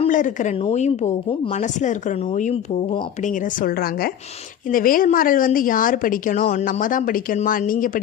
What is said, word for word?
உடம்புல இருக்கிற நோயும் போகும், மனசில் இருக்கிற நோயும் போகும் அப்படிங்கிற சொல்கிறாங்க. இந்த வேல்மாறல் வந்து யார் படிக்கணும்? நம்ம தான் படிக்கணுமா? நீங்கள் படி